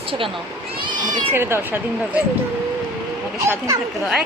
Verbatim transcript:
কেন আমাকে ছেড়ে দাও স্বাধীনভাবে, আমাকে স্বাধীন থাকতে দাও।